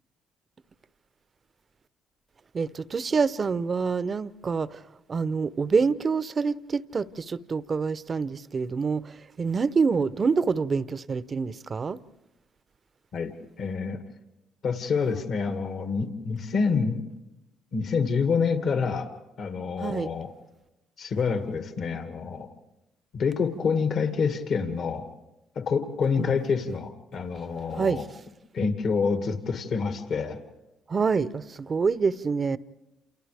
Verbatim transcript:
えっと、としやさんは、なんか、あの、お勉強されてたってちょっとお伺いしたんですけれども、え、何を、どんなことを勉強されてるんですか？はい。えー私はですね、あの、ににせん、にせんじゅうごねんから、あはい。の、しばらくですね、あの、米国公認会計試験の、あこ公認会計士の、あはい。の、勉強をずっとしてまして、はい。あ、すごいですね。